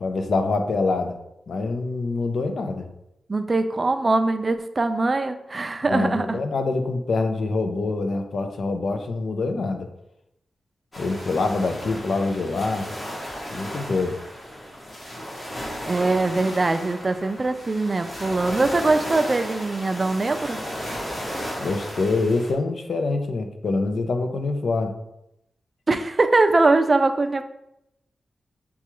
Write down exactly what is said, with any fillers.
Pra ver se dava uma pelada. Mas não mudou em nada. Não tem como, homem desse tamanho. Não, não mudou em nada ali com perna de robô, né? Prótese robótica não mudou em nada. Ele pulava daqui, pulava de lá, muito doido. É verdade, ele tá sempre assim, né? Pulando. Você gostou dele em Adão Negro? Gostei, esse é um diferente, né? Que pelo menos ele tava com uniforme. Pelo menos tava com